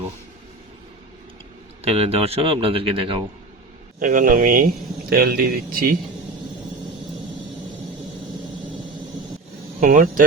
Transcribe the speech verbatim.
তেলে দেওয়ার সময় আপনাদেরকে দেখাবো। এখন আমি তেল দিয়ে দিচ্ছি। আমার